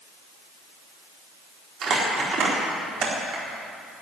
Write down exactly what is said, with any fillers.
(no speech)